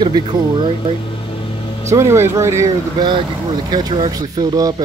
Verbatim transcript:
Gonna be cool, right? right? So anyways, right here at the back where the catcher actually filled up